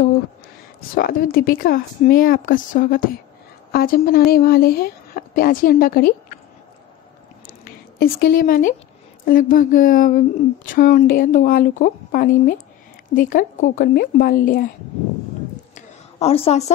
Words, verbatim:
तो स्वाद विद दीपिका में आपका स्वागत है। आज हम बनाने वाले हैं प्याजी अंडा करी। इसके लिए मैंने लगभग छः अंडे या दो आलू को पानी में देकर कुकर में उबाल लिया है और साथ साथ